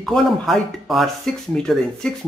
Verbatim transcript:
column height are six meter and six